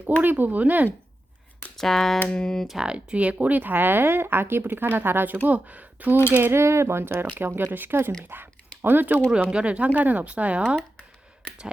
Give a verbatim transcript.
꼬리 부분은 짠! 자, 뒤에 꼬리 달 아기 브릭 하나 달아주고 두 개를 먼저 이렇게 연결을 시켜줍니다. 어느 쪽으로 연결해도 상관은 없어요. 자,